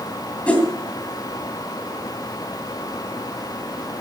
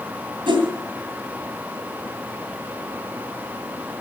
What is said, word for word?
(no speech)